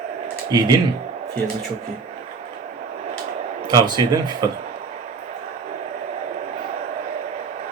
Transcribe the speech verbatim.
İyi değil mi? Fiyatı çok iyi. Tavsiye ederim FIFA'da.